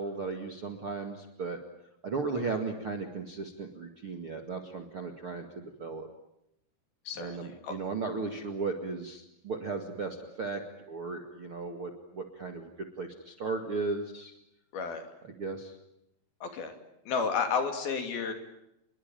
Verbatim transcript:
that I use sometimes, but I don't really have any kind of consistent routine yet. That's what I'm kind of trying to develop. And I'm, Certainly. Oh, you know, I'm not really sure what is what has the best effect, or you know what what kind of a good place to start is, right. I guess. Okay. No, I, I would say you're